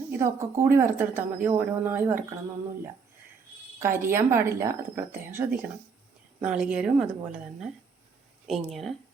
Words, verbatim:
ഇതൊക്കെ കൂടി വറുത്തെടുത്താൽ മതി, ഓരോന്നായി വറുക്കണം എന്നൊന്നുമില്ല. കരിയാൻ പാടില്ല, അത് പ്രത്യേകം ശ്രദ്ധിക്കണം. നാളികേരവും അതുപോലെ തന്നെ ഇങ്ങനെ